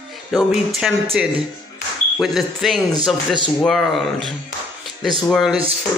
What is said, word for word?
Don't be tempted with the things of this world. This world is full